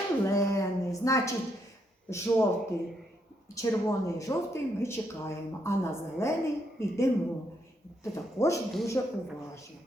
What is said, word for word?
Зелений, значить, жовтий, червоний, жовтий ми чекаємо, а на зелений йдемо. Також дуже уважно.